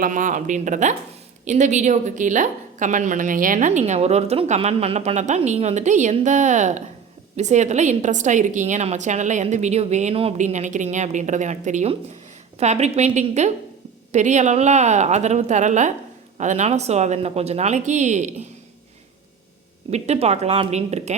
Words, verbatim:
அப்படின்றத இந்த வீடியோவுக்கு கீழே கமெண்ட் பண்ணுங்கள். ஏன்னா நீங்கள் ஒரு ஒருத்தரும் கமெண்ட் பண்ண பண்ண தான் நீங்கள் வந்துட்டு எந்த விஷயத்தில் இன்ட்ரெஸ்ட்டாக இருக்கீங்க, நம்ம சேனலில் எந்த வீடியோ வேணும் அப்படின்னு நினைக்கிறீங்க அப்படின்றது எனக்கு தெரியும். ஃபேப்ரிக் பெயிண்டிங்க்கு பெரிய அளவில் ஆதரவு தரலை, அதனால் ஸோ அதை இன்னும் கொஞ்சம் நாளைக்கு விட்டு பார்க்கலாம் அப்படின்ட்டு இருக்கேன்.